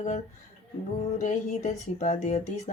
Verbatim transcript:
बूढ़े ही ते छिपा दिया तीस